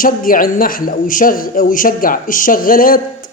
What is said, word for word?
يشجع النحل أو يشجع الشغالات